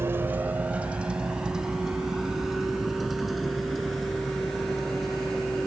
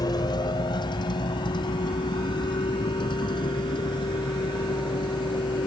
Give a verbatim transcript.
(no speech)